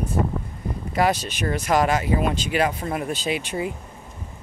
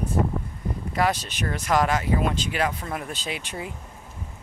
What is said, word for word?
Gosh, it sure is hot out here once you get out from under the shade tree.